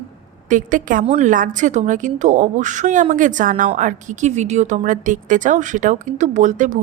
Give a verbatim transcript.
দেখতে কেমন লাগছে তোমরা কিন্তু অবশ্যই আমাকে জানাও, আর কি কি ভিডিও তোমরা দেখতে চাও সেটাও কিন্তু বলতে ভুল